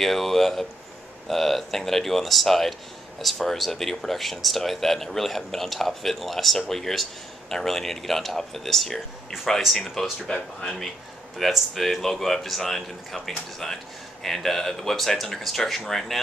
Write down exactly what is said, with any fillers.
video uh, uh, thing that I do on the side as far as uh, video production and stuff like that, and I really haven't been on top of it in the last several years, and I really need to get on top of it this year. You've probably seen the poster back behind me, but that's the logo I've designed and the company I've designed. And uh, the website's under construction right now.